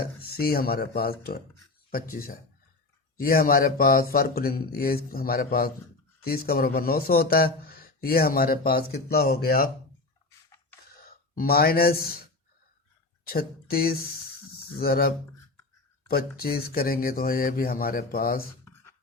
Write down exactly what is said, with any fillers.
सी हमारे पास तो पच्चीस है। ये हमारे पास फर्क ये हमारे पास तीस का बराबर नौ सौ होता है। ये हमारे पास कितना हो गया माइनस छत्तीस ज़रा पच्चीस करेंगे तो ये भी हमारे पास